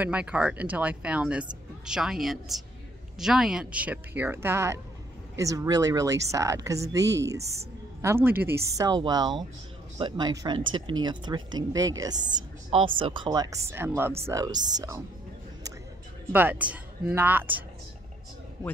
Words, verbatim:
in my cart until I found this giant, giant chip here. That is really, really sad because these, not only do these sell well, but my friend Tiffany of Thrifting Vegas also collects and loves those. So, but not